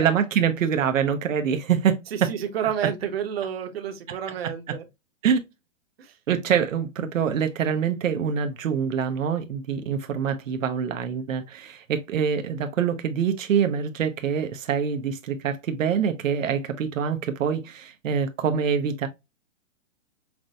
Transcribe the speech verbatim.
La macchina è più grave, non credi? Sì, sì, sicuramente, quello quello sicuramente. Uhm, c'è un proprio letteralmente una giungla, no, di informativa online e e da quello che dici emerge che sai districarti bene, che hai capito anche poi, ehm, come evita